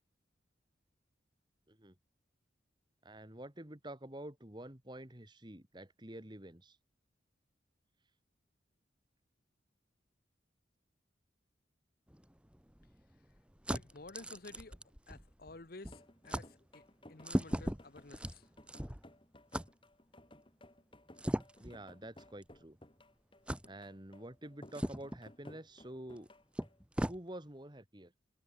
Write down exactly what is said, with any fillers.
Mhm. And what if we talk about one point history that clearly wins? But modern society has always has e- environmental awareness. Yeah, that's quite true. And what if we talk about happiness? So, who was more happier?